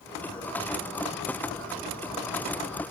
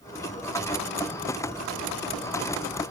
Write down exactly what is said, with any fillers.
(no speech)